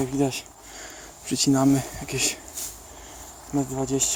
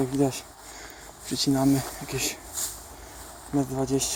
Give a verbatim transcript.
Jak widać, przycinamy jakieś metr dwadzieścia.